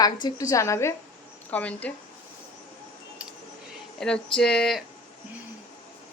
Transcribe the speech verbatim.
লাগছে একটু জানাবে কমেন্টে। এটা হচ্ছে